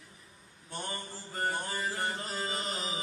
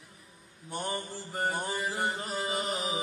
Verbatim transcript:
मां